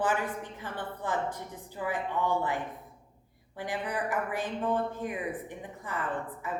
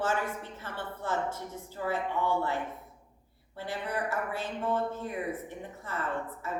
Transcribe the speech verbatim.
Waters become a flood to destroy all life. Whenever a rainbow appears in the clouds, I